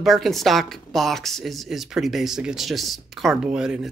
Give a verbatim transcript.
The Birkenstock box is, is pretty basic. It's just cardboard and